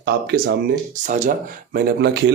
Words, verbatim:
आपके सामने साझा मैंने अपना खेल